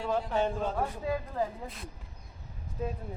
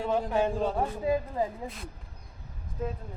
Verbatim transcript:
state ਲੈ ਲਈ ਅਸੀਂ ਸਟੇਟ